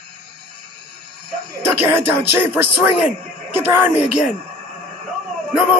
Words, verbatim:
Duck your head down, Chief. We're swinging. Get behind me again. No more.